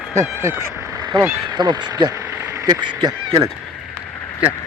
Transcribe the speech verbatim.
Heh, hey kuş. Tamam kuş, tamam kuş, gel. Gel kuş, gel, gel hadi. Gel.